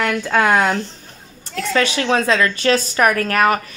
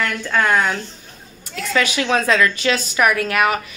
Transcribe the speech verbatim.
and um, especially ones that are just starting out.